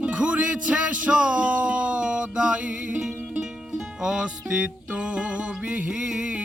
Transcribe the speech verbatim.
ঘুরিছে সদাই অস্তিত্ববিহীন।